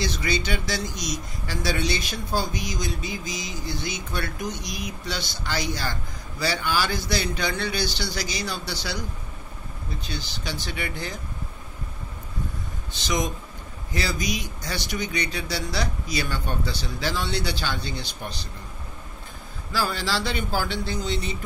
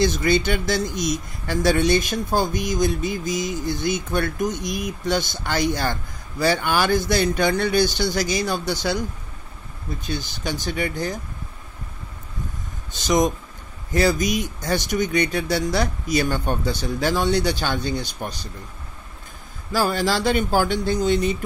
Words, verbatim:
is greater than E, and the relation for V will be V is equal to E plus I R, where R is the internal resistance again of the cell, which is considered here. So here V has to be greater than the E M F of the cell, then only the charging is possible. Now another important thing we need to